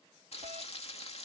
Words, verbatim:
(no speech)